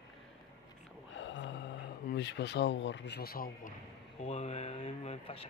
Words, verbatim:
مش بصور مش بصور هو ما ينفعش